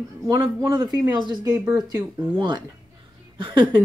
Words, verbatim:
one of one of the females just gave birth to one.